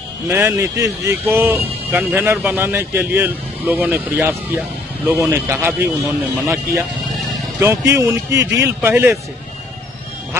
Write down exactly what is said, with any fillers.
मैं नीतीश जी को कन्वेनर बनाने के लिए लोगों ने प्रयास किया, लोगों ने कहा भी, उन्होंने मना किया, क्योंकि उनकी डील पहले से